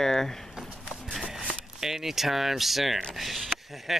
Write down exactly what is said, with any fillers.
anytime soon.